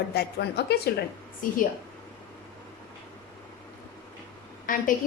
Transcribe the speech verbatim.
that one. Okay children, see here, I am taking